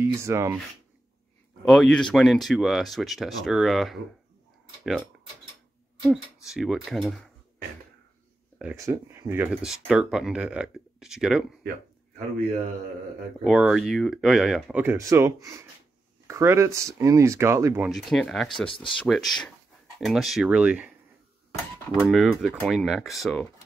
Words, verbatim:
These, um, oh, you just went into uh, switch test, oh. or, uh, yeah. Let's see what kind of exit. You gotta hit the start button to act. Did you get out? Yeah. How do we, uh, or are you, oh yeah, yeah. Okay, so credits in these Gottlieb ones, you can't access the switch unless you really remove the coin mech. So